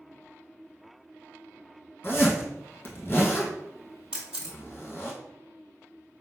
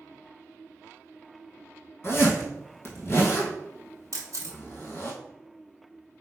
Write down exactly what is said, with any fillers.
(no speech)